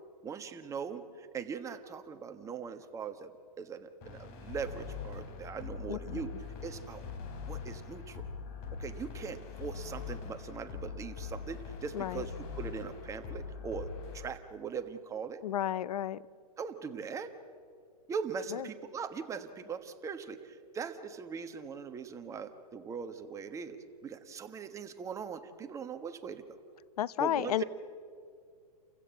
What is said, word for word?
Once you know, and you're not talking about knowing as far as a, as a, a leverage part that I know more than you. It's about what is neutral. Okay, you can't force something but somebody to believe something just because right. you put it in a pamphlet or a tract or whatever you call it. Right, right. Don't do that. You're messing right. people up. You're messing people up spiritually. That is the reason, one of the reasons why the world is the way it is. We got so many things going on, people don't know which way to go. That's right. And